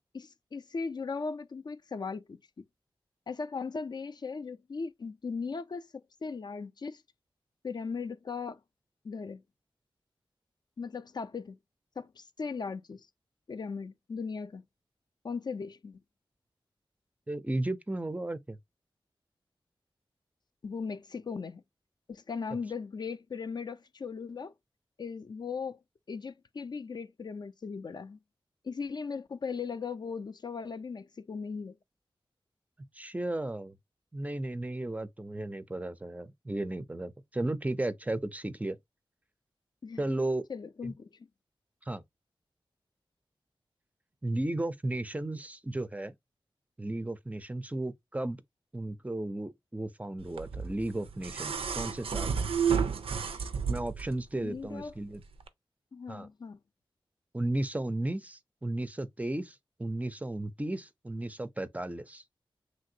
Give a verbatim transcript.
इस इससे जुड़ा हुआ मैं तुमको एक सवाल पूछती हूँ। ऐसा कौन सा देश है जो कि दुनिया का सबसे लार्जेस्ट पिरामिड का घर है, मतलब स्थापित है, सबसे लार्जेस्ट पिरामिड दुनिया का, कौन से देश में? तो इजिप्ट में होगा और क्या। वो मेक्सिको में है। उसका नाम द अच्छा। Great pyramid of Cholula is वो इजिप्ट के भी ग्रेट पिरामिड से भी बड़ा है। इसीलिए मेरे को पहले लगा वो दूसरा वाला भी मेक्सिको में ही होगा। अच्छा, नहीं नहीं नहीं, ये बात तो मुझे नहीं पता था यार, ये नहीं पता था। चलो ठीक है, अच्छा है, कुछ सीख लिया। चलो। चलो तुम पूछो। हाँ। लीग ऑफ नेशंस जो है, लीग ऑफ नेशंस वो कब उनको वो वो फाउंड हुआ था, लीग ऑफ नेशंस कौन से साल में। मैं ऑप्शंस दे देता लीग हूँ ऑफ, इसके लिए। हाँ हाँ। हाँ। उन्नीस सौ उन्नीस, उन्नीस सौ तेईस, उन्नीस सौ उनतीस, उन्नीस सौ पैंतालीस।